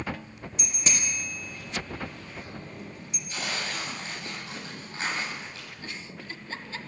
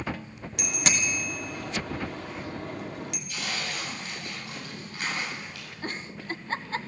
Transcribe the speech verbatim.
(no speech)